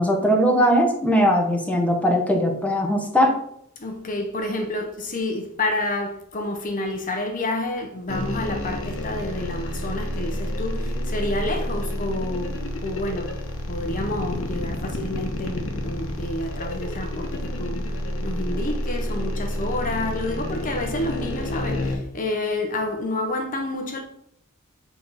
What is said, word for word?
otros lugares me vas diciendo para que yo pueda ajustar. Ok, por ejemplo, si para como finalizar el viaje, vamos a la parte esta de, del Amazonas que dices tú, ¿sería lejos o, o bueno, podríamos llegar fácilmente eh, a través del transporte que tú nos indiques? ¿Son muchas horas? Lo digo porque a veces los niños, ¿sabes? Eh, no aguantan mucho